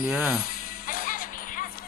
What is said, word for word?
Yeah.